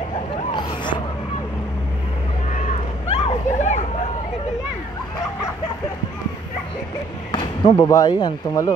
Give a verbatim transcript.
No, babae yan, tumalo.